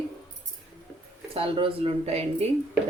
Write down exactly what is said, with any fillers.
చాలా రోజులు ఉంటాయండి.